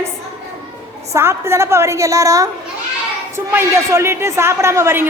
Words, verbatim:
சாப்பிட்டு தானப்பா வரீங்க எல்லாரும்? சும்மா இங்கே சொல்லிட்டு சாப்பிடாம வரீங்க.